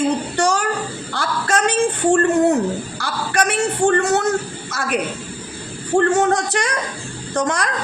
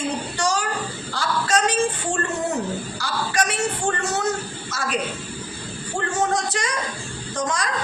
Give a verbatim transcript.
উত্তর upcoming full moon. Upcoming full moon আগে, full moon হচ্ছে তোমার